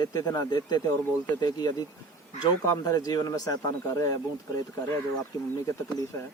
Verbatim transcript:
देते थे ना देते थे और बोलते थे कि यदि जो काम तेरे जीवन में शैतान कर रहे हैं, भूत प्रेत कर रहे हैं, जो आपकी मम्मी की तकलीफ है